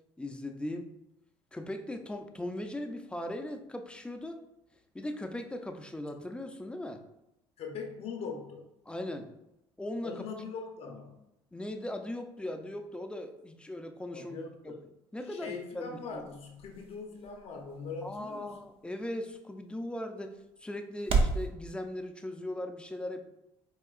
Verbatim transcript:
izlediğim. Köpekle Tom, Tom ve Jerry bir fareyle kapışıyordu. Bir de köpekle kapışıyordu, hatırlıyorsun değil mi? Köpek Bulldog'tu. Aynen. Onunla kapışıyordu. Neydi? Adı yoktu ya. Adı yoktu. O da hiç öyle konuşulmuyor. Ne kadar şey falan vardı. Scooby-Doo falan vardı. Onları hatırlıyorsun. Evet, Scooby-Doo vardı. Sürekli işte gizemleri çözüyorlar, bir şeyler hep